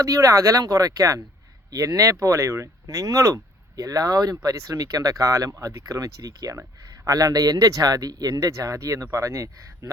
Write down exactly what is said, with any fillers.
പരാതിയുടെ അകലം കുറയ്ക്കാൻ എന്നെപ്പോലെയുള്ള നിങ്ങളും എല്ലാവരും പരിശ്രമിക്കേണ്ട കാലം അതിക്രമിച്ചിരിക്കുകയാണ്. അല്ലാണ്ട് എൻ്റെ ജാതി എൻ്റെ ജാതി എന്ന് പറഞ്ഞ്